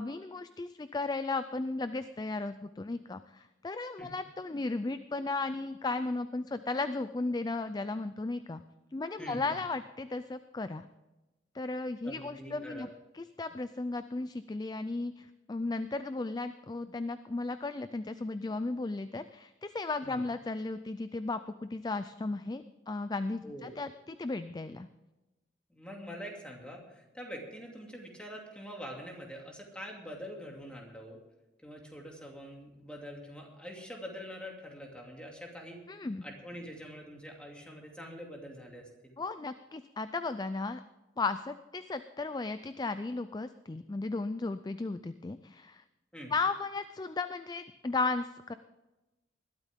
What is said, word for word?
नवीन गोष्टी स्वीकारायला आपण लगेच तयार होतो, नाही का? तर अ, हं, मला तो निर्भीडपणा आणि काय म्हणू आपण स्वतःला झोकून देणं ज्याला म्हणतो, नाही का? म्हणजे हं, हं. मला वाटते तसं करा. तर अ, ही अगदी गोष्ट मी खरं. नक्कीच त्या प्रसंगातून शिकले आणि अ, नंतर बोलण्यात अ, त्यांना मला कळलं त्यांच्यासोबत जेव्हा मी बोलले तर, ते हां. सेवाग्रामला चालले होते, जिथे बापू कुटीचा आश्रम आहे अ, गांधीजीचा, हो. त्या तिथे भेट द्यायला. मग मला एक सांगा, त्या व्यक्तीने तुमच्या विचारात किंवा वागण्यामध्ये असं काय बदल घडवून आणलं हो? किंवा छोटं संवाद बदल किंवा आयुष्य बदलणारं ठरलं का? म्हणजे अशा काही हं. आठवणी ज्याच्यामुळे तुमच्या आयुष्यामध्ये चांगले बदल झाले असतील? हो, नक्कीच. आता बघा ना, पासष्ट ते सत्तर वयाचे चारही लोकं असतील, म्हणजे दोन जोडपे जे होते ते. हं. त्या वयात सुद्धा म्हणजे डान्स